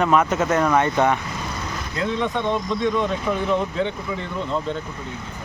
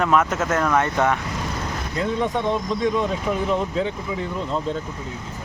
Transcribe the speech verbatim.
ಮಾತುಕತೆ ಏನಾರು ಆಯ್ತಾ? ಏನಿಲ್ಲ ಸರ್, ಅವ್ರು ಬಂದಿರೋ ರೆಸ್ಟ್ ಇದ್ರು, ಅವ್ರು ಬೇರೆ ಕೊಠಡಿ ಇದ್ರು, ನಾವು ಬೇರೆ ಕೊಠಡಿ ಇದ್ವಿ ಸರ್.